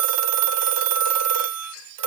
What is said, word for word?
(no speech)